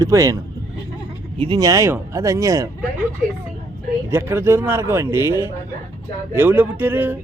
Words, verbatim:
వెళ్ళిపోయాను. ఇది న్యాయం, అది అన్యాయం. ఇది ఎక్కడ దుర్మార్గం అండి? ఎవరు పుట్టారు?